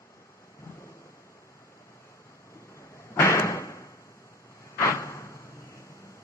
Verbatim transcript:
(no speech)